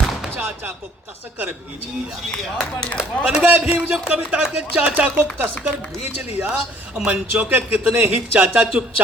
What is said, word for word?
चाचा को कसकर भींच लिया। बन गए भीम जब कविता के चाचा को कसकर भींच लिया। मंचों के कितने ही चाचा चुपचाप